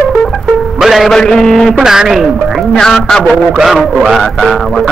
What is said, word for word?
Mulai beli fulani hanya abokan wasa.